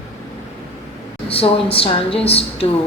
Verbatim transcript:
So in Strangers two,